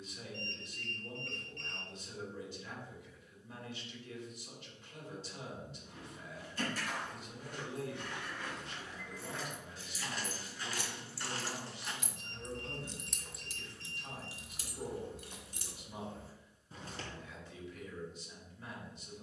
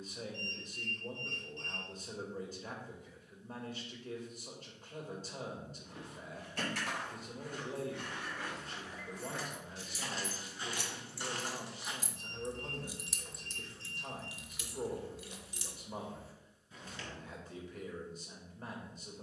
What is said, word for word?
saying that it seemed wonderful how the celebrated advocate had managed to give such a clever turn to the affair that an old lady, the right on her side, was a very large sum to her opponent in it at different times abroad, Orthodox mother, and had the appearance and manners of